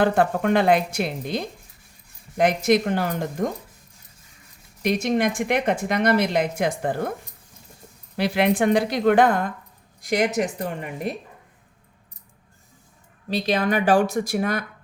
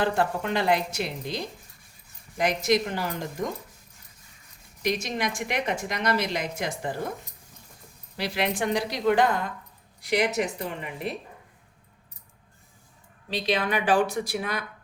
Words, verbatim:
తప్పకుండా లైక్ చేయండి, లైక్ చేయకుండా ఉండొద్దు. టీచింగ్ నచ్చితే ఖచ్చితంగా మీరు లైక్ చేస్తారు. మీ ఫ్రెండ్స్ అందరికీ కూడా షేర్ చేస్తూ ఉండండి. మీకు ఏమన్నా డౌట్స్ వచ్చినా